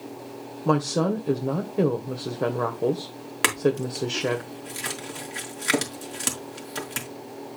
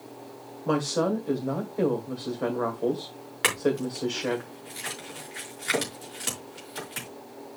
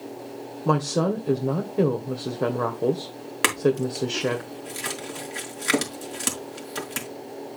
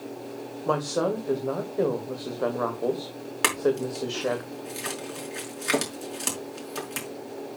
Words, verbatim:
"My son is not ill, Missus Van Raffles," said Missus Shepp.